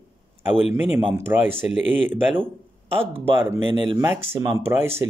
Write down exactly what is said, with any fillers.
او المينيمم برايس اللي ايه يقبله اكبر من الماكسيمم برايس